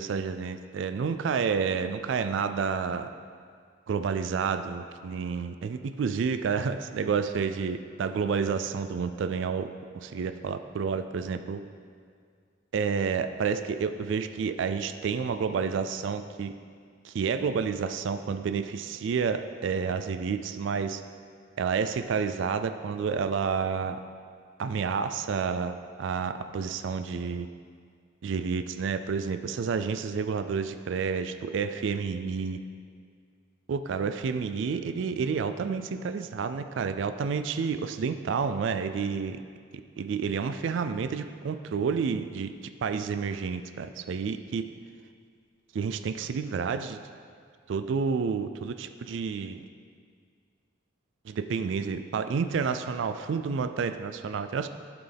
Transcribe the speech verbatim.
gente. É, nunca é, nunca é nada globalizado, que nem... Inclusive, cara, esse negócio aí de, da globalização do mundo também é algo que eu conseguiria falar por hora, por exemplo. É, parece que eu vejo que a gente tem uma globalização que, que é globalização quando beneficia é, as elites, mas ela é centralizada quando ela ameaça a, a posição de, de elites, né? Por exemplo, essas agências reguladoras de crédito, F M I. Pô, cara, o F M I ele, ele é altamente centralizado, né, cara? Ele é altamente ocidental, não é? Ele... Ele, ele é uma ferramenta de controle de, de países emergentes, cara. Isso aí que, que a gente tem que se livrar de todo, todo tipo de, de dependência. Ele fala internacional, Fundo Monetário Internacional.